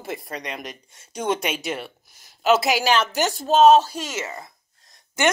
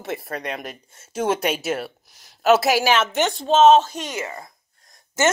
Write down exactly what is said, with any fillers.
for them to do what they do. Okay, now this wall here,